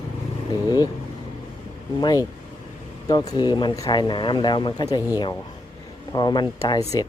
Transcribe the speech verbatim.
หรือไม่ก็คือมันคายน้ำแล้วมันก็จะเหี่ยวพอมันตายเสร็จ